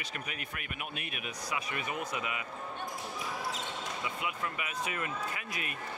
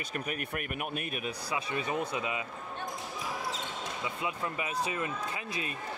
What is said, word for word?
Completely free but not needed as Sasha is also there. The flood from Bears two and Kenji